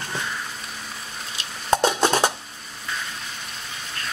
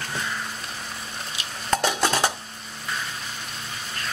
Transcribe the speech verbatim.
(no speech)